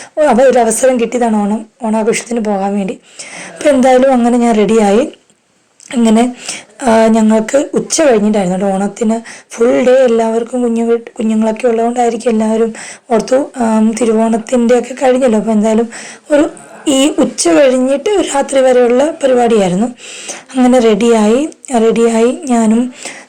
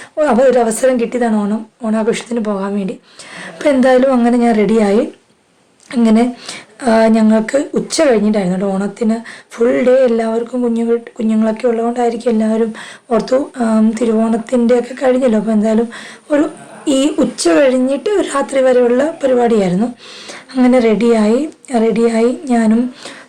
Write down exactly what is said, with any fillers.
അപ്പോൾ ഒരു അവസരം കിട്ടിയതാണ് ഓണം ഓണാഘോഷത്തിന് പോകാൻ വേണ്ടി. അപ്പോൾ എന്തായാലും അങ്ങനെ ഞാൻ റെഡിയായി. അങ്ങനെ ഞങ്ങൾക്ക് ഉച്ച കഴിഞ്ഞിട്ടായിരുന്നു കേട്ടോ ഓണത്തിന് ഫുൾ ഡേ. എല്ലാവർക്കും കുഞ്ഞു കുഞ്ഞുങ്ങളൊക്കെ ഉള്ളതുകൊണ്ടായിരിക്കും എല്ലാവരും ഓർത്തു തിരുവോണത്തിൻ്റെ ഒക്കെ കഴിഞ്ഞല്ലോ. അപ്പോൾ എന്തായാലും ഒരു ഈ ഉച്ച കഴിഞ്ഞിട്ട് രാത്രി വരെയുള്ള പരിപാടിയായിരുന്നു. അങ്ങനെ റെഡിയായി റെഡിയായി ഞാനും